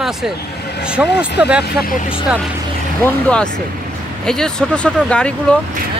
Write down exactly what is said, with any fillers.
আছে সমস্ত ব্যবসা প্রতিষ্ঠান বন্ধ আছে। এই যে ছোট ছোট গাড়িগুলো